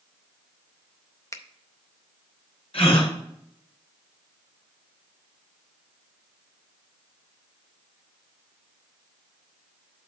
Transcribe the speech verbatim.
(no speech)